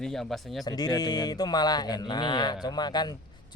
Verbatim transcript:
Yang pastinya sendiri beda dengan, itu malah dengan enak, ya. Cuma kan